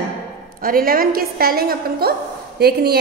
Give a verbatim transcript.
और इलेवन की स्पेलिंग अपन को देखनी है।